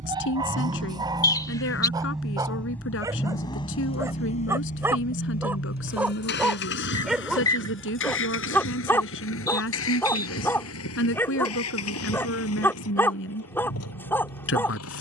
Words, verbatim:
sixteenth century, and there are copies or reproductions of the two or three most famous hunting books of the Middle Ages, such as the Duke of York's translation of Gaston Phoebus and the Queer Book of the Emperor Maximilian.